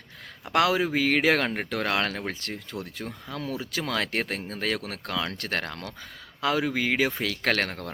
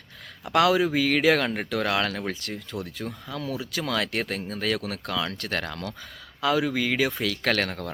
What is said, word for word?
അപ്പോൾ ആ ഒരു വീഡിയോ കണ്ടിട്ട് ഒരാളെന്നെ വിളിച്ച് ചോദിച്ചു, ആ മുറിച്ച് മാറ്റിയ തെങ്ങ് തൈയൊക്കെ ഒന്ന് കാണിച്ചു തരാമോ, ആ ഒരു വീഡിയോ ഫേക്ക് അല്ലേ എന്നൊക്കെ പറഞ്ഞു.